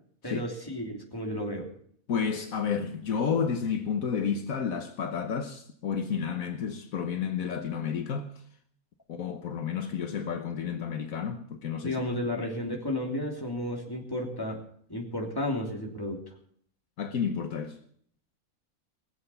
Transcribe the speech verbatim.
Pero Sí. sí, es como yo lo veo. Pues a ver, yo desde mi punto de vista, las patatas originalmente s- provienen de Latinoamérica, o por lo menos que yo sepa el continente americano, porque no sé si Digamos, de la región de Colombia somos importa, importamos ese producto. a quién importa eso.